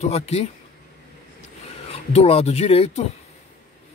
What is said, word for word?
aqui. Do lado direito